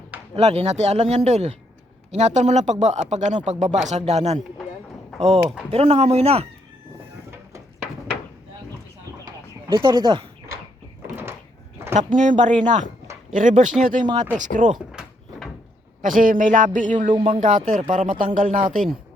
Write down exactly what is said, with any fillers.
Wala, di natin alam yan, Dol. Ingatan mo lang pag, pag ano, pagbaba sa hagdanan. Oh, pero nangamoy na. Dito, dito. Tap nyo yung barina. I-reverse nyo ito yung mga text screw. Kasi may labi yung lumang gutter para matanggal natin.